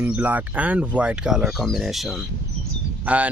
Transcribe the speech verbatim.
in black and white color combination. And